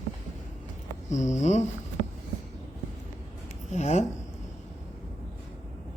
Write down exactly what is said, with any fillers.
Hmm. Yan.